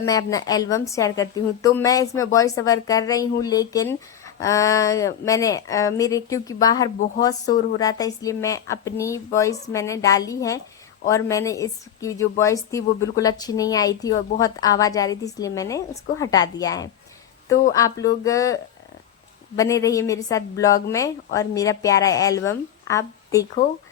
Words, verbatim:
मैं अपना album share करती हूँ। तो मैं इसमें वॉइस ओवर कर रही हूँ, लेकिन आ, मैंने आ, मेरे क्योंकि बाहर बहुत शोर हो रहा था, इसलिए मैं अपनी वॉइस मैंने डाली है और मैंने इसकी जो वॉइस थी वो बिल्कुल अच्छी नहीं आई थी और बहुत आवाज़ आ रही थी, इसलिए मैंने उसको हटा दिया है। तो आप लोग बने रहिए मेरे साथ ब्लॉग में और मेरा प्यारा एल्बम आप देखो